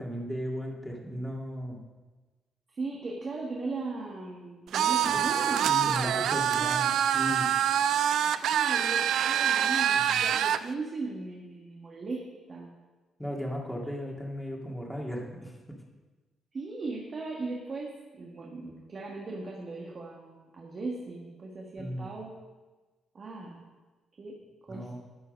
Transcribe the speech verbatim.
también de guantes. No. Sí, que claro que no la, que no la conozco. Me, me molesta. No, ya me acordé, ahorita me dio como rabia. Sí, estaba, y después, bueno, claramente nunca se lo dijo a, a Jessie, después se hacía el Mm, pavo. Ah, qué cosa. No.